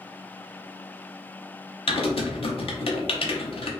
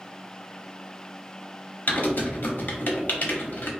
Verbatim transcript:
(no speech)